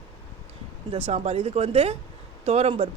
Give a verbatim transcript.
இந்த சாம்பார். இதுக்கு வந்து துவரம்பருப்பு